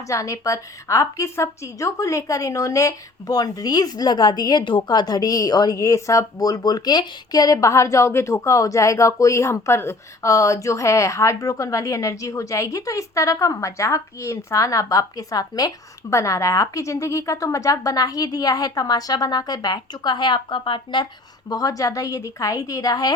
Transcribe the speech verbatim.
जाने पर आपकी सब चीज़ों को लेकर इन्होंने बाउंड्रीज लगा दी है, धोखाधड़ी और ये सब बोल बोल के कि अरे बाहर जाओगे धोखा हो जाएगा, कोई हम पर जो है हार्ट ब्रोकन वाली एनर्जी हो जाएगी। तो इस तरह का मजाक ये इंसान अब आपके साथ में बना रहा है। आपकी ज़िंदगी का तो मजाक बना ही दिया है, तमाशा बनाकर बैठ चुका है आपका पार्टनर, बहुत ज़्यादा ये दिखाई दे रहा है।